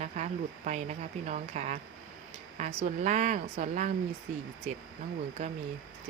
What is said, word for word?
นะคะหลุดไปนะคะพี่น้องค่ะอ่าส่วนล่างส่วนล่างมีสี่เจ็ดน้องหวึงก็มีเ